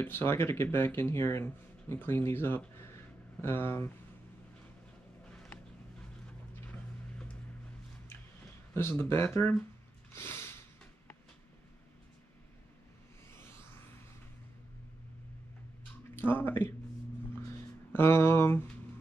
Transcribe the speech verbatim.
So I gotta get back in here and, and clean these up. Um, this is the bathroom. Hi. Um,